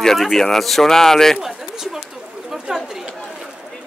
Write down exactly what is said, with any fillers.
Via di Via Nazionale.